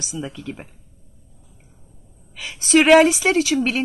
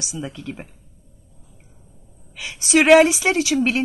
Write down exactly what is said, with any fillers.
arasındaki gibi. Sürrealistler için bilinç